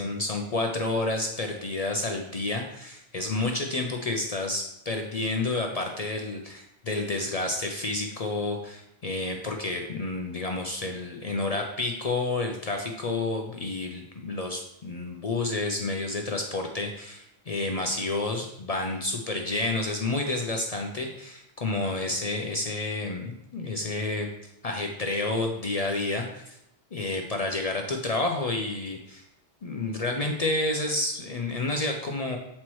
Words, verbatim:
Son, son cuatro horas perdidas al día. Es mucho tiempo que estás perdiendo, aparte del, del desgaste físico, eh, porque, mm, digamos, el, en hora pico, el tráfico y los mm, buses, medios de transporte eh, masivos van súper llenos. Es muy desgastante como ese, ese, ese ajetreo día a día eh, para llegar a tu trabajo y mm, realmente ese es en, en una ciudad como